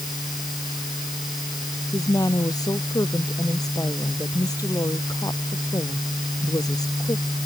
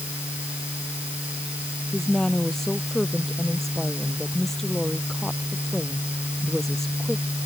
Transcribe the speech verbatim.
His manner was so fervent and inspiring that Mister Lorry caught the flame and was as quick